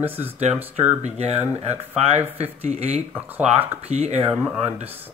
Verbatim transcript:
Missus Dempster began at five fifty-eight o'clock p m on